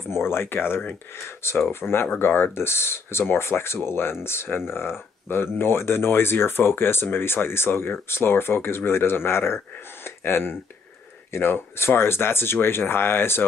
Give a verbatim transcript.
more light gathering. So from that regard, this is a more flexible lens, and uh, the no the noisier focus and maybe slightly slower slower focus really doesn't matter. And you know, as far as that situation, high I S O